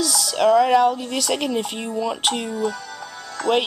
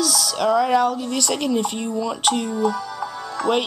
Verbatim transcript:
Alright, I'll give you a second if you want to wait.